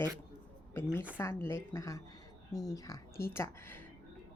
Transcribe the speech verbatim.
เต็ปเป็นมีดสั้นเล็กนะคะนี่ค่ะที่จะ